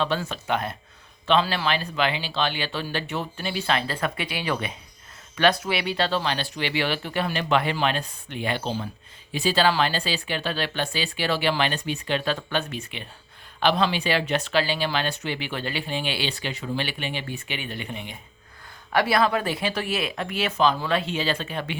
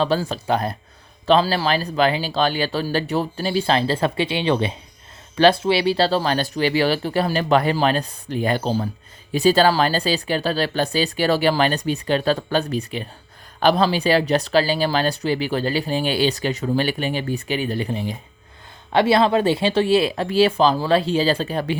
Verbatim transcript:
बन सकता है। तो हमने माइनस बाहर निकाल लिया, तो अंदर जो जितने भी साइन थे सबके चेंज हो गए। प्लस टू ए बी था तो माइनस टू ए बी हो गया, क्योंकि हमने बाहर माइनस लिया है कॉमन। इसी तरह माइनस ए स्क्वायर था तो प्लस ए स्क्वायर हो गया, माइनस बी स्क्वायर था तो प्लस बी स्क्वायर। अब हम इसे एडजस्ट कर लेंगे, माइनस टू ए बी को इधर लिख लेंगे, ए स्क्वायर शुरू में लिख लेंगे, बी स्क्वायर इधर लिख लेंगे। अब यहाँ पर देखें तो ये अब ये फार्मूला ही है, जैसा कि अभी